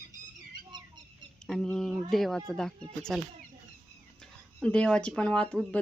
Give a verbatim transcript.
आणि देवाचं दाखवते. चला, देवाची पण वात उद्बत